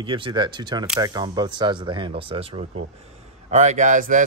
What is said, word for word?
It gives you that two-tone effect on both sides of the handle, so that's really cool. All right, guys, that's